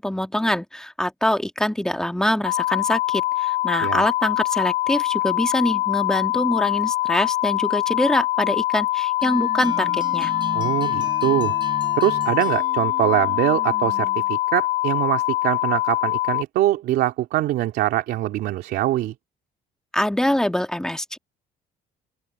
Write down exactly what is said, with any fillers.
pemotongan atau ikan tidak lama merasakan sakit. Nah, Ya, alat tangkap selektif juga bisa nih ngebantu ngurangin stres dan juga cedera pada ikan yang bukan targetnya. oh gitu. Terus ada nggak contoh label atau sertifikat yang memastikan penangkapan ikan itu dilakukan dengan cara yang lebih manusiawi? Ada label M S C